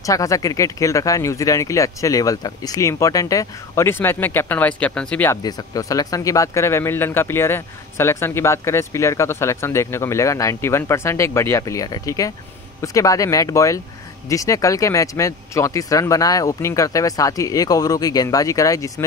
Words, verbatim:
अच्छा खासा क्रिकेट खेल रखा है न्यूजीलैंड के लिए अच्छे लेवल तक, इसलिए इंपॉर्टेंट है। और इस मैच में कैप्टन वाइस कैप्टनसी भी आप दे सकते हो। सिलेक्शन की बात करें, विमिल्टन का प्लेयर है। सिलेक्शन की बात करें इस प्लेयर का तो सिलेक्शन देखने को मिलेगा इक्यानवे परसेंट, एक बढ़िया प्लेयर है, ठीक है। उसके बाद है मैट बॉयल, जिसने कल के मैच में चौंतीस रन बनाए ओपनिंग करते हुए, साथ ही एक ओवरों की गेंदबाजी कराई जिसमें